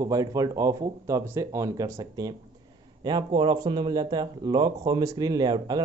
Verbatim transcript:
By default of हो तो आप इसे ऑन कर सकते हैं। यहाँ आपको और ऑप्शन मिल जाता है लॉक होम स्क्रीन लेआउट। अगर